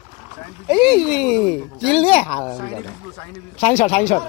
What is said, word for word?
এই চিল নিয়ে sign shot sign shot